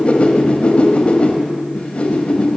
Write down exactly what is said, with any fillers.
(no speech)